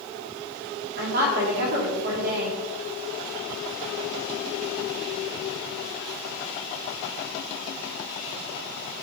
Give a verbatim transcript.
I'm not going to be over before today.